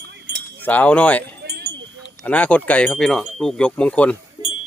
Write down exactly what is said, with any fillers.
สาวน้อยอนาคตไก่ครับพี่น้องลูกยกมงคล